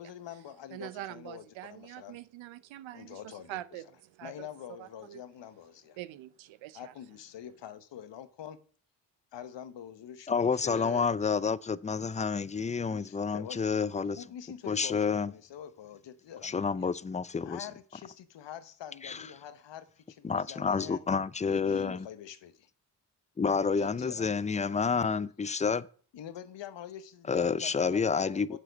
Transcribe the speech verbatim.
به نظرم بازی در میاد. مهدی نمکی هم برای واسه فردا من اینم راضیم اونم راضیم. ببینیم چیه بچرخه. هر کدوم دوستای فردا اعلام کن. عرضم به حضور شما. آقا سلام و عرض ادب خدمت همگی. امیدوارم که حالتون خوب باشه. خوشحالم باهاتون مافیا بازی می‌کنم. کسی تو هر صندلی هر حرفی که متون عرض بکنم که برآیند ذهنی من بیشتر شبیه علی بود.